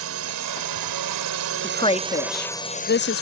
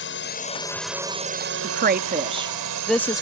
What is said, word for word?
Crayfish. This is